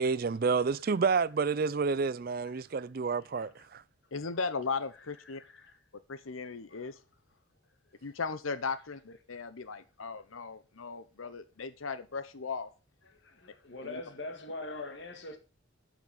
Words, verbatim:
age and build. It's too bad, but it is what it is, man. We just got to do our part. Isn't that a lot of Christianity? What Christianity is? If you challenge their doctrine, they'll be like, "Oh no, no, brother." They try to brush you off. Well, that's that's why our ancestors